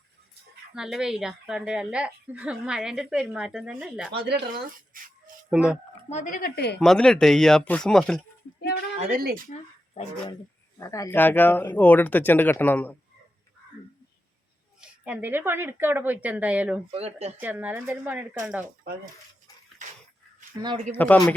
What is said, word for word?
നല്ല വെയിലാ കണ്ട്. നല്ല മഴേന്റെ ഒരു പെരുമാറ്റം തന്നെ അല്ല. മതില് കെട്ടേ മതിലിട്ടെ ഈ ആപ്പൂസ് മതിൽ അതല്ലേ ഓടെടുത്ത് വെച്ചാണ്ട് കെട്ടണം. എന്തേലും പണി എടുക്ക അവിടെ പോയിട്ട് എന്തായാലും ചെന്നാലും എന്തേലും പണി എടുക്കാണ്ടാവും.